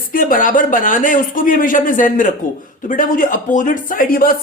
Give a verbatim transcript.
इसके बराबर बनाना है उसको भी हमेशा अपने जहन में रखो। तो बेटा मुझे अपोजिट साइड ये बात